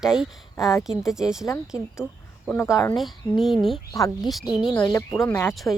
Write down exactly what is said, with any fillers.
অনেকটাই কিনতে চেয়েছিলাম কিন্তু কোনো কারণে নিইনি, ভাগ্যিস নিইনি, নইলে পুরো ম্যাচ হয়ে